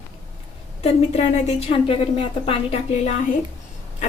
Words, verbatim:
तर मित्रांनो, ते छान प्रकारे मी आता पाणी टाकलेलं आहे.